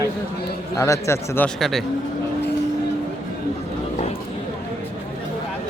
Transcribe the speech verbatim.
আচ্ছা আচ্ছা দশ কাটে